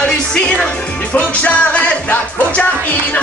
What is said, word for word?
Lucine, il faut que j'arrête la cocaïne.